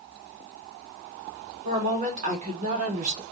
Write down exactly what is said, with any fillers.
For a moment, I could not understand.